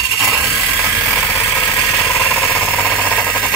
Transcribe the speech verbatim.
(no speech)